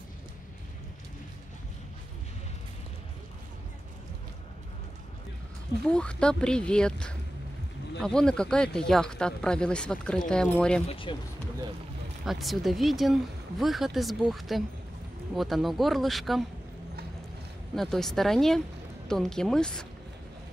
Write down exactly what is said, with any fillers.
Бухта, привет. А вон и какая-то яхта отправилась в открытое море. Отсюда виден выход из бухты. Вот оно, горлышко. На той стороне тонкий мыс.